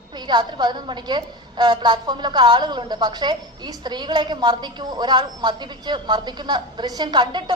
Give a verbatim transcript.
ഈ രാത്രി പതിനൊന്ന് മണിക്ക് പ്ലാറ്റ്ഫോമിലൊക്കെ ആളുകളുണ്ട്. പക്ഷേ ഈ സ്ത്രീകളെയൊക്കെ മർദ്ദിക്കൂ ഒരാൾ മദ്യപിച്ച് മർദ്ദിക്കുന്ന ദൃശ്യം കണ്ടിട്ട്